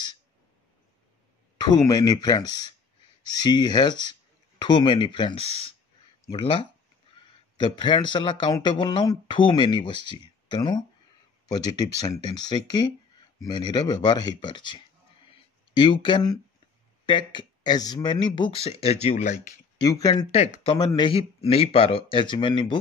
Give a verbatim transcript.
too many friends. She has too many friends. बुझला the friends alla countable noun too many बसची तेणु positive sentence रे कि many रे व्यवहार हे परची. You can take as many books as you like. You can take तमे नहीं नहीं पारो as many books